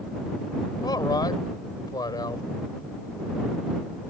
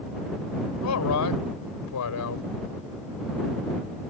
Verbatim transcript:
All right, flat out.